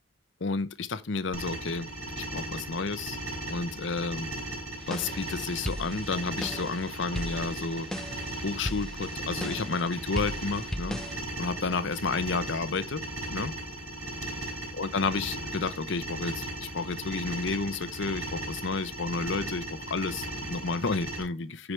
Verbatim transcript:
Und ich dachte mir dann so: „Okay, ich brauche was Neues und, ähm, was bietet sich so an?“ Dann habe ich so angefangen, ja, so Hochschulport also, ich habe mein Abitur halt gemacht, ne, und habe danach erst mal ein Jahr gearbeitet, ne? Und dann habe ich gedacht: „Okay, ich brauche jetzt ich brauche jetzt wirklich 'n Umgebungswechsel, ich brauche was Neues, ich brauche neue Leute, ich brauche alles noch mal neu irgendwie gefühlt.“